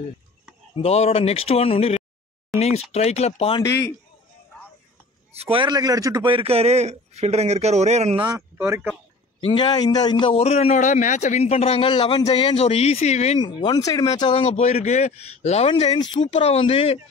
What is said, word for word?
இந்த ஓவரோட next one ஒன்று running ஸ்ட்ரைக்கில் பாண்டி ஸ்கொயர் லெக்கில் அடிச்சுட்டு போயிருக்காரு. ஃபீல்டர் இங்கே இருக்கார், ஒரே ரன் தான் இப்போ வரைக்கும். இங்கே இந்த இந்த ஒரு ரன்னோட மேட்சை வின் பண்ணுறாங்க லெவன் ஜெயன்ஸ். ஒரு ஈஸி வின், ஒன் சைடு மேட்சாக தாங்க போயிருக்கு. லெவன் ஜெயன்ஸ் சூப்பராக வந்து